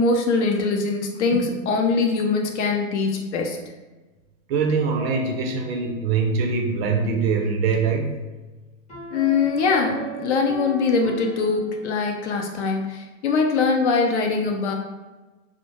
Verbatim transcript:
Emotional intelligence, things only humans can teach best. Do you think online education will eventually blend into everyday life? Mm, yeah, learning won't be limited to like class time. You might learn while riding a bike,